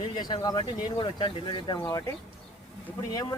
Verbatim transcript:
నేను చేశాను కాబట్టి నేను కూడా వచ్చాను డిన్నర్ ఇద్దాం కాబట్టి ఇప్పుడు ఏమున్నా